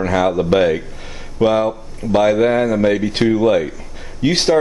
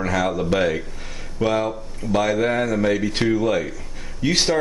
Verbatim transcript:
how to bake. Well, by then it may be too late. You start